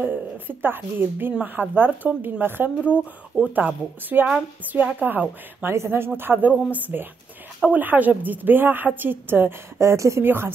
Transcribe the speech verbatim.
في التحضير بين ما حضرتهم بين ما خمروا وطابوا سويعه سويعه كهو معناتها تنجموا تحضروهم الصباح. اول حاجه بديت بها حطيت ثلاثمية وخمسين